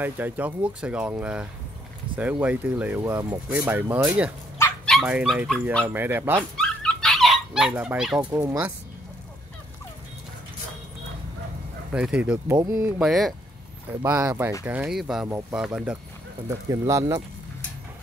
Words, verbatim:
Chạy chó Phú Quốc Sài Gòn sẽ quay tư liệu một cái bầy mới nha. Bầy này thì mẹ đẹp lắm. Đây là bầy con của Max. Đây thì được bốn bé, ba vàng cái và một vàng đực. Vàng đực nhìn lanh lắm.